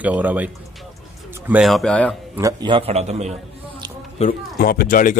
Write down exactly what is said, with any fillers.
क्या हो रहा है भाई। मैं यहाँ पे आया, यहाँ खड़ा था मैं, यहाँ फिर वहाँ पे जाली का